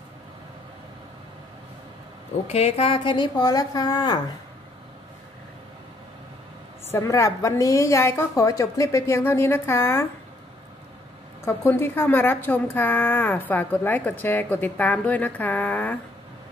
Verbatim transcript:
โอเคค่ะแค่นี้พอแล้วค่ะสำหรับวันนี้ยายก็ขอจบคลิปไปเพียงเท่านี้นะคะขอบคุณที่เข้ามารับชมค่ะฝากกดไลค์กดแชร์กดติดตามด้วยนะคะ